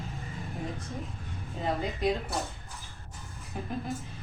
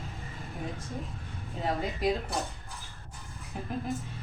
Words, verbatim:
வச்சு இதை அப்படியே பெருப்போம்.